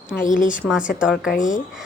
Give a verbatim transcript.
ইলিশ মাছের তরকারি